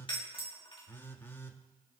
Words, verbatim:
(no speech)